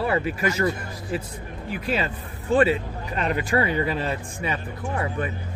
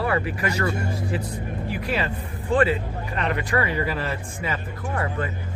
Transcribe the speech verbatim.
car because you're it's you can't foot it out of a turn or you're gonna snap the car, but